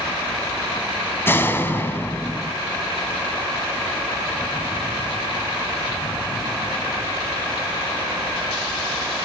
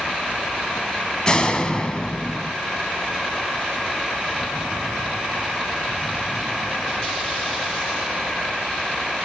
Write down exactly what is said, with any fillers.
(no speech)